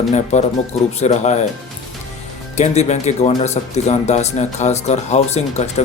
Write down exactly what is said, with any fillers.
करने पर मुख्य रूप से रहा है। केंद्रीय बैंक के गवर्नर शक्तिकांत दास ने खासकर हाउसिंग कस्टमर